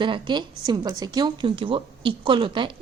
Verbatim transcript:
तरह के सिंबल से। क्यों? क्योंकि वो इक्वल होता है